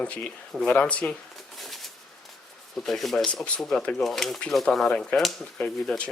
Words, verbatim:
Gwarancji. Tutaj chyba jest obsługa tego pilota na rękę, tak jak widać